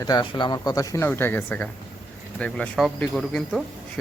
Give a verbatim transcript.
এটা আসলে আমার কথা শুনে উঠে গেছে গা। এগুলো সবটি গরু কিন্তু